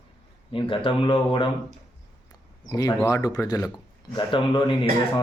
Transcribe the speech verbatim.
నేను గతంలో కూడా మీ వార్డు ప్రజలకు గతంలో నేను ఇరవై